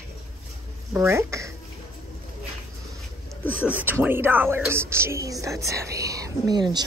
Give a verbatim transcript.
brick. This is twenty dollars. Jeez, that's heavy. Made in China.